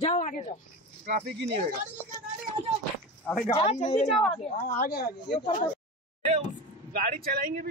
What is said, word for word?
जाओ आगे जाओ, ट्रैफिक ही नहीं होगा। अरे गाड़ी नहीं, जाओ आगे आगे आगे ऊपर गाड़ी चलाएंगे भी।